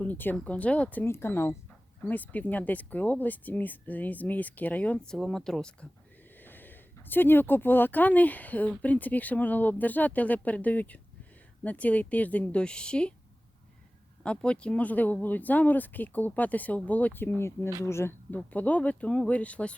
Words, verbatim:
Ніченко Анжела, це мій канал. Ми з півдня Одеської області, Ізмаїльський район, село Матроска. Сьогодні викопувала кани. В принципі, їх ще можна було б держати, але передають на цілий тиждень дощі. А потім, можливо, будуть заморозки. Колупатися в болоті мені не дуже до вподоби, тому вирішила